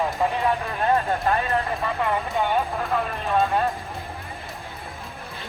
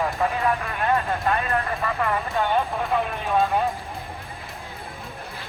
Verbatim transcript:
Thailand பாப்பா வந்துட்டாங்க, புதுசாக வாங்க.